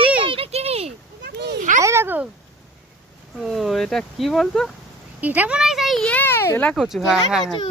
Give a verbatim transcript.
এটা কি এই দেখো ও এটা কি বলতো এটা মনে হয় ইয়ে তেলা কচু হ্যাঁ হ্যাঁ